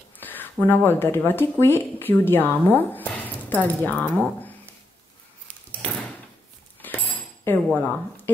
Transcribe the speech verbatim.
Una volta arrivati qui chiudiamo, tagliamo e voilà.